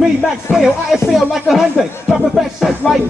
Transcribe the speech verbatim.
B Max fail, I fail like a hundred. Dropping back shit like